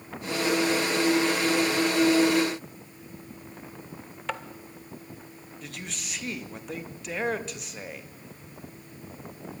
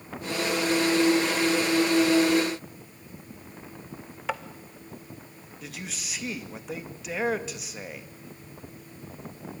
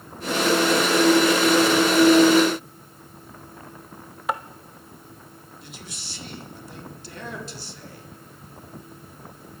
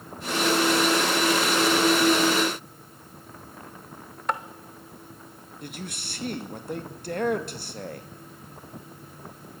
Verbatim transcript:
Did you see what they dared to say?